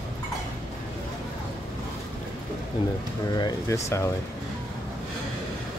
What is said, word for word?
In the right, this alley.